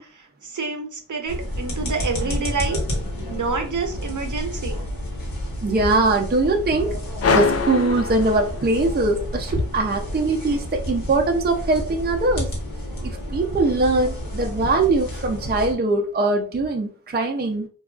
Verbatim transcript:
same spirit into the everyday life, not just emergency. Yeah, do you think the schools and our places should actively teach the importance of helping others? If people learn the value from childhood or during training,